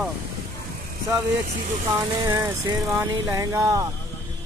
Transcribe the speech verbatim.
सब एक सी दुकानें हैं, शेरवानी लहंगा